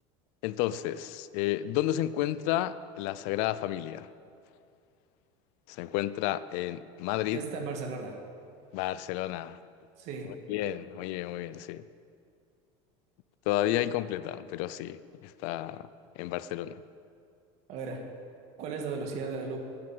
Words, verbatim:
Entonces, eh, ¿dónde se encuentra la Sagrada Familia? Se encuentra en Madrid, Está en Barcelona. Barcelona. Muy Sí. bien, muy bien, muy bien, sí. Todavía incompleta, pero sí, está en Barcelona. A ver, ¿cuál es la velocidad de la luz?